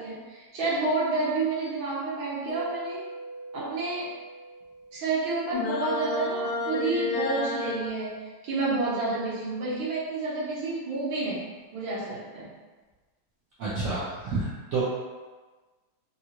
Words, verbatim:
शायद वो डर भी मेरे दिमाग में बैठ गया और मैंने अपने सर के ऊपर बहुत ज़्यादा ना खुद ही बोझ ले लिया है कि मैं बहुत ज़्यादा बिज़ी हूँ, बल्कि मैं इतनी ज़्यादा बिज़ी हूँ भी नहीं, मुझे ऐसा लगता है। अच्छा, तो